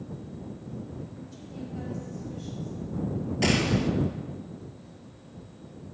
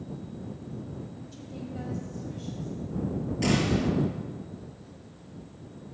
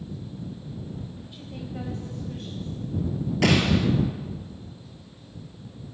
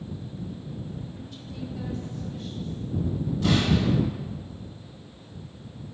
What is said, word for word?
Don't you think that is suspicious?